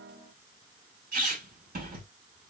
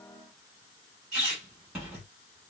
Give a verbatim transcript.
(no speech)